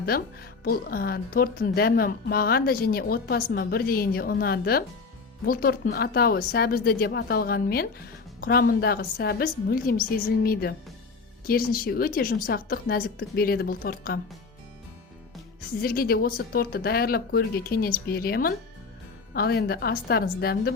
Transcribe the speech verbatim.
Бұл торттың дәмі маған да және отбасыма бір дегенде ұнады. Бұл торттың атауы сәбізді деп аталғанмен, құрамындағы сәбіз мүлдем сезілмейді. Керісінше өте жұмсақтық, нәзіктік береді бұл тортқа. Сіздерге де осы тортты даярлап көруге кеңес беремін. Ал енді астарыңыз дәмді